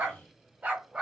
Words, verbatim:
(no speech)